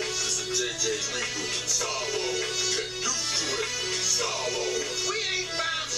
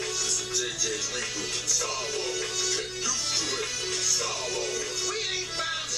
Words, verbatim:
This is J J reboot. Star Wars. Get used to it. Star Wars. We ain't bound